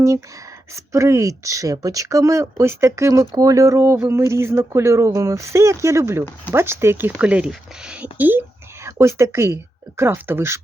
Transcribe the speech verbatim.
з причепочками, ось такими кольоровими, різнокольоровими. Все, як я люблю. Бачите, яких кольорів. І ось такий крафтовий шпиль.